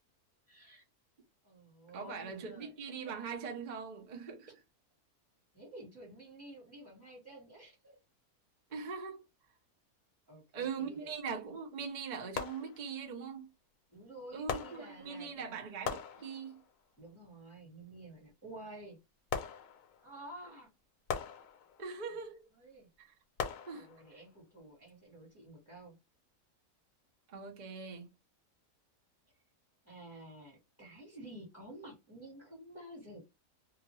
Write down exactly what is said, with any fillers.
Có phải là chuột Mickey đi bằng hai chân không? Thế thì chuột mini cũng đi bằng hai chân đấy. Okay. Ừ, mini là cũng mini là ở trong Mickey ấy đúng không? Đúng rồi. Ừ, mini là, mini là, là bạn gái của Mickey. Đúng rồi, mini là bạn gái. Ui. À. Rồi để em phục thù, em sẽ đố chị một câu. Ok. À, cái gì có mặt nhưng không bao giờ